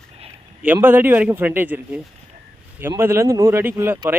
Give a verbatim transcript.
எண்பது அடி வரைக்கும் ஃப்ரண்டேஜ் இருக்குது. எண்பதுலேருந்து நூறு அடிக்குள்ளே குறைய